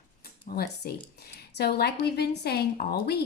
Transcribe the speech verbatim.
Well, let's see. So like we've been saying all week,